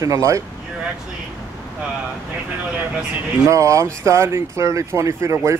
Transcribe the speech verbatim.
In a light? You're actually uh, interfering with our investigation. No, I'm standing clearly twenty feet away from